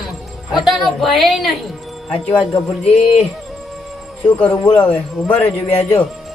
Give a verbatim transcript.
પોતાનો ભય નહીં. સાચી વાત ગફુરજી, શું કરું બોલો હવે. ઉભા રહેજો બેજો.